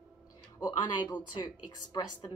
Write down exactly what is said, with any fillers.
or unable to express themselves